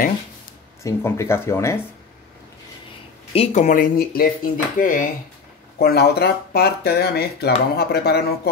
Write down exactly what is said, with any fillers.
¿Eh? Sin complicaciones. Y como les, les indiqué, con la otra parte de la mezcla vamos a prepararnos con